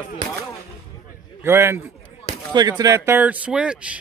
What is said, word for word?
Go ahead and click it to that third switch.